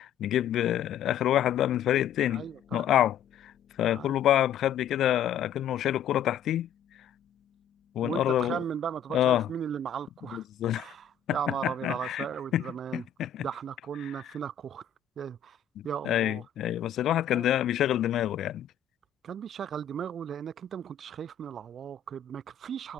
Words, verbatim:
نجيب آه، آخر واحد بقى من الفريق التاني ايوه فعلا. نوقعه. فكله آه. بقى مخبي كده أكنه شايل الكرة تحتيه وانت ونقرب. تخمن بقى، ما تبقاش عارف اه، مين اللي معاكوا. بالظبط. يا نهار ابيض على شقاوة زمان. ده احنا كنا فينا كخن. يا يا اي الله. اي، بس الواحد كان ده بيشغل دماغه يعني. كان بيشغل دماغه لانك انت ما كنتش خايف من العواقب، ما فيش